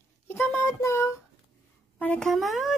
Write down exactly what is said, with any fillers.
You come out now? Wanna come out?